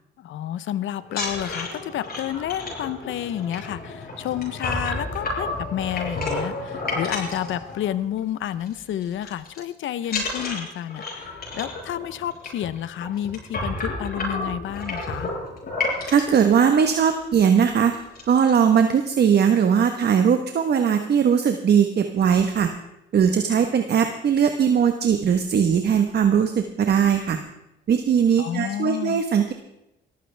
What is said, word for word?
อ๋อสำหรับเราเหรอคะก็จะแบบเดินเล่นฟังเพลงอย่างเงี้ยค่ะชงชาแล้วก็เล่นกับแมวอย่างเงี้ยหรืออาจจะแบบเปลี่ยนมุมอ่านหนังสืออะค่ะช่วยให้ใจเย็นขึ้นเหมือนกันน่ะแล้วถ้าไม่ชอบเขียนล่ะคะมีวิธีบันทึกอารมณ์ยังไงบ้างอะคะถ้าเกิดว่าไม่ชอบเขียนนะคะก็ลองบันทึกเสียงหรือว่าถ่ายรูปช่วงเวลาที่รู้สึกดีเก็บไว้ค่ะหรือจะใช้เป็นแอปที่เลือกอีโมจิหรือสีแทนความรู้สึกก็ได้ค่ะวิธีนี้อ๋อ จะช่วยให้สังเกต